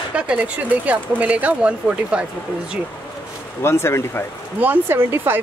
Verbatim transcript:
का कलेक्शन देखिए आपको मिलेगा वन फोर्टी फाइव रुपीज जी, one seventy five one seventy five